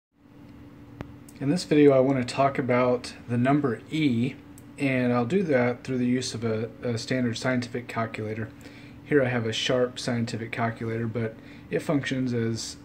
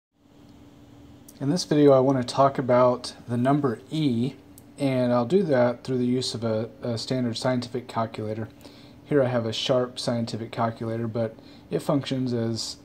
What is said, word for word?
In this video I want to talk about the number E, and I'll do that through the use of a, a standard scientific calculator. Here I have a Sharp scientific calculator, but it functions as